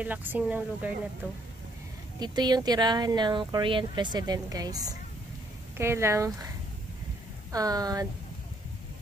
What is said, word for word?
Relaxing ng lugar na to. Dito yung tirahan ng Korean president, guys. Kaya lang uh,